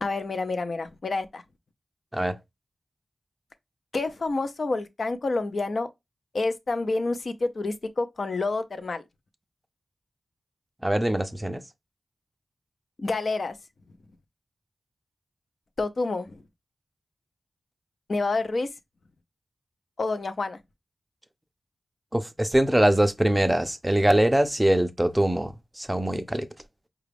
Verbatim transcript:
A ver, mira, mira, mira, mira esta. A ver. ¿Qué famoso volcán colombiano es también un sitio turístico con lodo termal? A ver, dime las opciones. Galeras, Totumo, Nevado de Ruiz o Doña Juana. Uf, estoy entre las dos primeras, el Galeras y el Totumo, Saumo y Eucalipto.